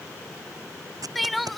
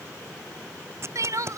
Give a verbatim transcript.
They don't